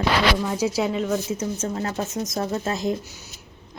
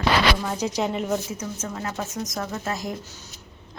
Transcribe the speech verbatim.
माझ्या चॅनलवरती तुमचं मनापासून स्वागत आहे.